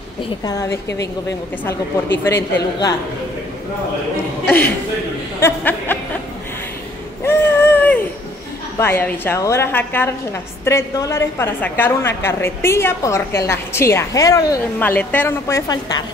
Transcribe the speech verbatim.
Cada vez que vengo, vengo que salgo por diferente lugar. Ay, vaya bicha, ahora sacar las tres dólares para sacar una carretilla porque el chirajero, el maletero no puede faltar.